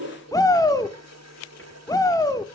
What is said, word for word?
Woo! Woo!